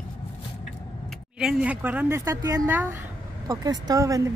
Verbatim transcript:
Miren, ¿se acuerdan de esta tienda? Pokéstore vende